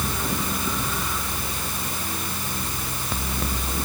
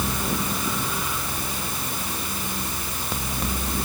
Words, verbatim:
(no speech)